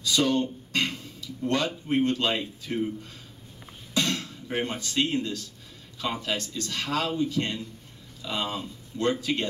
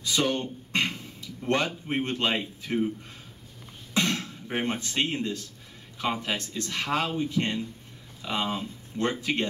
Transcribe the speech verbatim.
So what we would like to very much see in this context is how we can um, work together